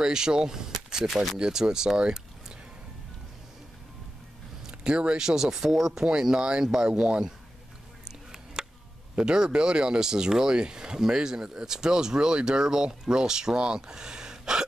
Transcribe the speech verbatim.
Ratio, let's see if I can get to it, sorry. Gear ratio is a four point nine by one. The durability on this is really amazing. It, it feels really durable, real strong.